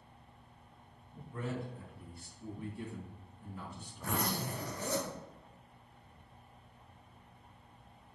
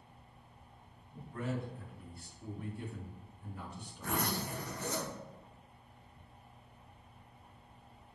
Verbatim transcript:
Bread, at least, will be given, and not a stone.